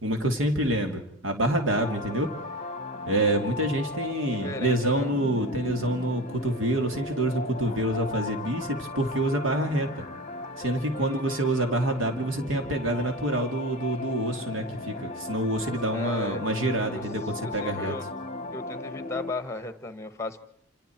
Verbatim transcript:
Uma que eu sempre lembro, a barra W, entendeu? É, muita gente tem Caramba. lesão no, tem lesão no cotovelo, sente dores no cotovelo ao fazer bíceps porque usa a barra reta. Sendo que quando você usa a barra W, você tem a pegada natural do, do, do osso, né? Que fica. Senão o osso ele dá Ah, uma, é. uma girada, entendeu? Quando você Por isso pega que reto. eu, eu tento evitar a barra reta também. Eu faço.